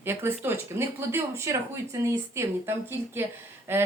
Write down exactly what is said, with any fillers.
як листочки. В них плоди взагалі рахуються неїстивні, там тільки